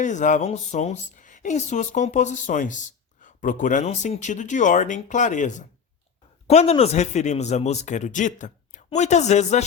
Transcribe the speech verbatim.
realizavam os sons em suas composições, procurando um sentido de ordem e clareza. Quando nos referimos à música erudita, muitas vezes